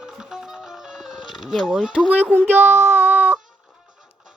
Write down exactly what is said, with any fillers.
이제 월통의 공격.